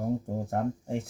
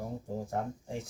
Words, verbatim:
สองตัวสามไอ้